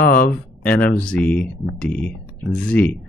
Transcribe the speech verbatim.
of n of z dz.